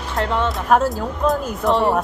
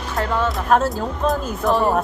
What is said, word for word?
잘 받아서 다른 용건이 있어서 어,